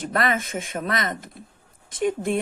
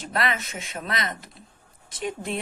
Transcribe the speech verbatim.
de baixo é chamado de Deus.